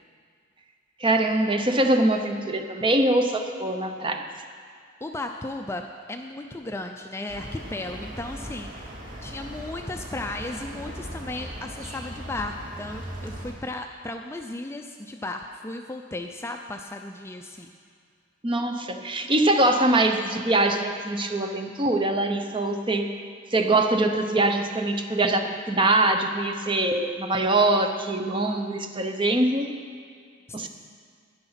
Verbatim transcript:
Caramba, e você fez alguma aventura também ou só ficou na praia? Ubatuba é muito grande, né? É arquipélago. Então, assim, tinha muitas praias e muitas também acessava de barco. Então, eu fui para algumas ilhas de barco. Fui e voltei, sabe? Passar o dia assim. Nossa. E você gosta mais de viagem assim, estilo aventura, Larissa? Ou você, você gosta de outras viagens também, tipo viajar pra cidade, conhecer Nova York, Londres, por exemplo?